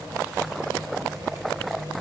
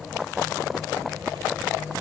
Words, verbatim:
(no speech)